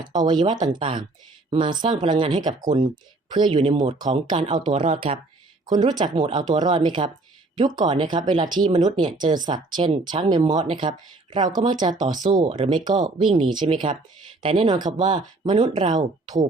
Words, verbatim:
อวัยวะต่างๆมาสร้างพลังงานให้กับคุณเพื่ออยู่ในโหมดของการเอาตัวรอดครับคุณรู้จักโหมดเอาตัวรอดไหมครับยุคก่อนนะครับเวลาที่มนุษย์เนี่ยเจอสัตว์เช่นช้างแมมมอธนะครับเราก็มักจะต่อสู้หรือไม่ก็วิ่งหนีใช่ไหมครับแต่แน่นอนครับว่ามนุษย์เราถูก